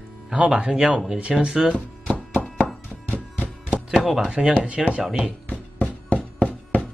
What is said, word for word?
然后把生姜我们给它切成丝，最后把生姜给它切成小粒。